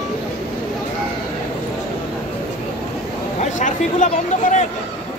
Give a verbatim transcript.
ভাই সার্ফিগুলা বন্ধ করে